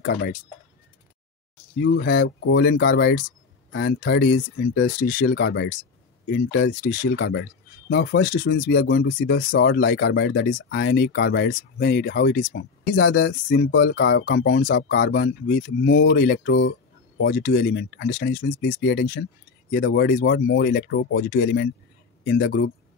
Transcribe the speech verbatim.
carbides. You have covalent carbides, and third is interstitial carbides. Interstitial carbides. Now first, students, we are going to see the sword-like carbide, that is ionic carbides, when it how it is formed. These are the simple compounds of carbon with more electropositive element. Understanding, students? Please pay attention. Here the word is what? More electropositive element in the group